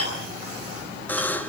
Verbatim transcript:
(no speech)